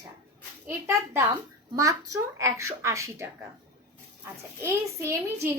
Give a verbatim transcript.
এটার দাম মাত্র একশো আশি টাকা। আচ্ছা, এই সেমই জিনিস